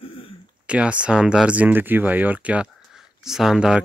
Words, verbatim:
क्या शानदार जिंदगी भाई, और क्या शानदार